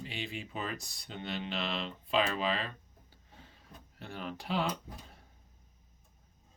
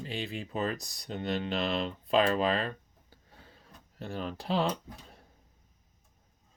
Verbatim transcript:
A V ports, and then uh, FireWire. And then on top,